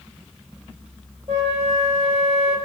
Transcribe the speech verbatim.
(no speech)